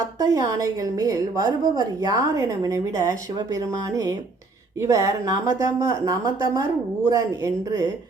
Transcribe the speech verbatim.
மத்த யானைகள் மேல் வருபவர் யார் என வினவிட சிவபெருமானே, இவர் நமதம நமதமர் ஊரன் என்று